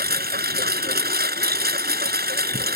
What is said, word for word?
(no speech)